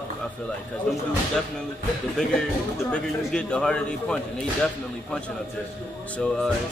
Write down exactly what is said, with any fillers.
I feel like, cause them dudes definitely, the bigger, the bigger you get, the harder they punch, and they definitely punching up there. So. Uh,